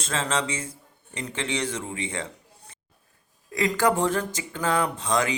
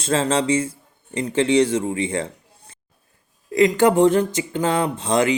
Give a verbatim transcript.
रहना भी इनके लिए ज़रूरी है। इनका भोजन चिकना, भारी